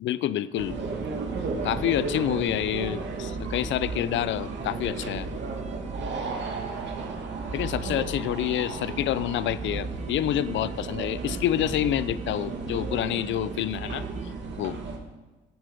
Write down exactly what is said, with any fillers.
बिल्कुल बिल्कुल। काफी अच्छी मूवी है ये, कई सारे किरदार काफी अच्छे हैं। लेकिन सबसे अच्छी जोड़ी ये सर्किट और मुन्ना भाई की है, ये मुझे बहुत पसंद है, इसकी वजह से ही मैं देखता हूँ जो पुरानी जो फिल्म है ना वो।